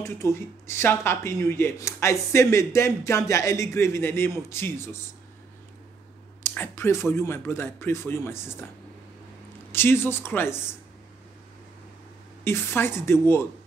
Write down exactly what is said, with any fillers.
you to shout Happy New Year. I say, may them jam their early grave in the name of Jesus. I pray for you, my brother. I pray for you, my sister. Jesus Christ, he fights the world.